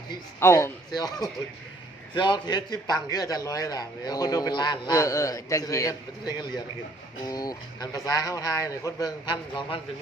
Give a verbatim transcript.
เอาเซลเซลเทสที่ปังก็อาจารย์ร้อยละแล้วคนดูเป็นล้านล้านเออเออจังเกียร์มันจะได้กันเหรียญขึ้นอันภาษาเข้าไทยเนี่ยคนเบิ่งพันสองพันเป็น